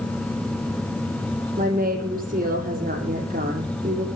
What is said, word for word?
My maid, Lucille, has not yet gone. We will